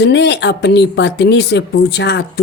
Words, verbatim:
उसने अपनी पत्नी से पूछा,